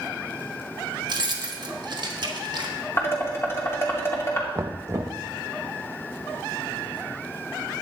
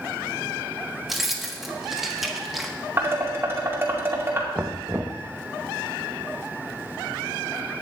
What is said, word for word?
(no speech)